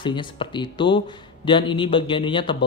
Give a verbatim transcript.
Hasilnya seperti itu, dan ini bagian ininya tebal